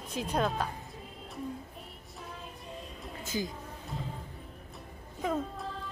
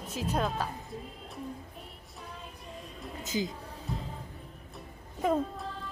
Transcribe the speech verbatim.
지 찾았다. 지.